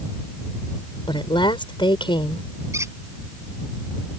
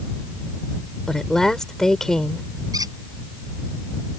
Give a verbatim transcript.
But at last they came.